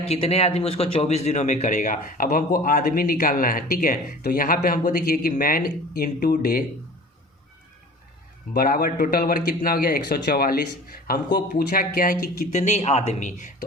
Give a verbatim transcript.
कितने आदमी उसको चौबीस दिनों में करेगा। अब हमको आदमी निकालना है, ठीक है। तो यहाँ पे हमको देखिए कि मैन इनटू डे बराबर टोटल वर्क कितना हो गया एक सौ चौवालीस। हमको पूछा क्या है कि कितने आदमी, तो